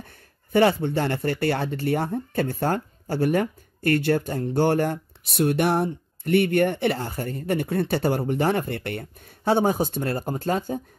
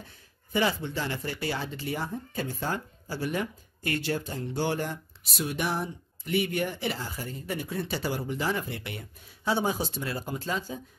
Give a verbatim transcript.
ثلاث بلدان أفريقية عدد لي إياهم كمثال، أقول له إيجيبت، أنغولا، السودان، ليبيا إلى آخره، لأن كلهم تعتبر بلدان أفريقية. هذا ما يخص تمرين رقم ثلاثة.